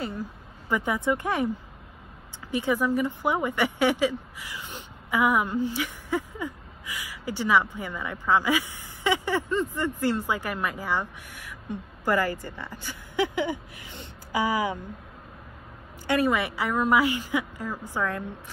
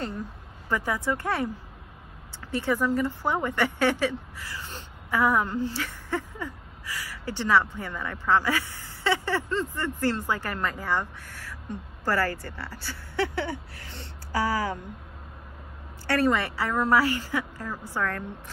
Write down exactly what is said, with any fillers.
thing, but that's okay because I'm gonna flow with it. um, I did not plan that, I promise. It seems like I might have, but I did not. um, anyway, I remind, sorry, I'm